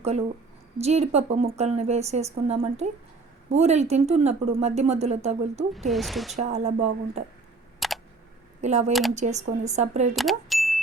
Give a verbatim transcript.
ముక్కలు జీడిపప్పు ముక్కలను వేసేసుకున్నామంటే బూరెలు తింటున్నప్పుడు మధ్య మధ్యలో తగులుతూ టేస్ట్ చాలా బాగుంటాయి. ఇలా వేయించేసుకొని సపరేట్గా